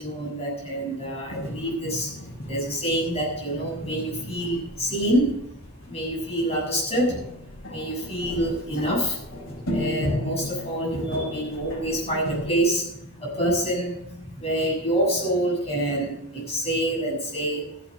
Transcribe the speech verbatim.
to that. And uh, I believe this. There's a saying that, you know, may you feel seen, may you feel understood, may you feel enough, and most of all, you know, may you always find a place, a person where your soul can exhale and say,